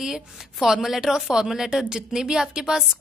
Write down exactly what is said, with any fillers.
लिए formal letter, और formal letter जितने भी आपके पास